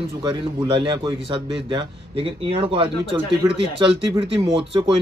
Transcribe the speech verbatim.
बुला लिया, कोई के साथ भेज दिया, लेकिन इन को आदमी चलती फिरती चलती फिरती मौत से कोई